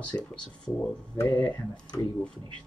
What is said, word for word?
I'll see if it's a four there, and a three will finish